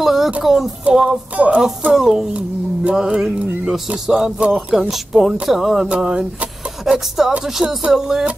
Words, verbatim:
Glück und Erfüllung, nein, das ist einfach ganz spontan ein ekstatisches Erlebnis.